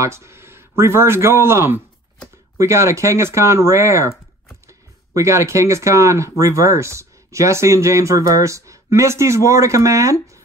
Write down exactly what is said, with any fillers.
Reverse Golem. We got a Kangaskhan rare. We got a Kangaskhan reverse. Jesse and James reverse. Misty's Water Command.